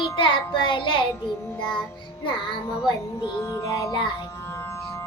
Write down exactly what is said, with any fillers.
ಫಲದಿಂದ ನಾಮ ಒಂದಿರಲಾಗಿ